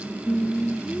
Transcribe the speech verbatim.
Mm-hmm.